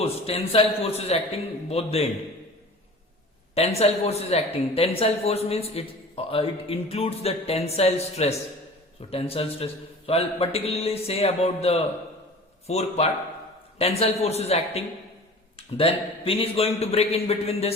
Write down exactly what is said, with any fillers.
Tensile force is acting both the end. Tensile force is acting. Tensile force means it uh, it includes the tensile stress. So tensile stress. So I'll particularly say about the fork part. Tensile force is acting. Then pin is going to break in between this.